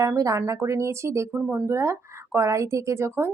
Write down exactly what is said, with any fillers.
আমি রান্না করে নিয়েছি। দেখুন বন্ধুরা, কড়াই থেকে যখন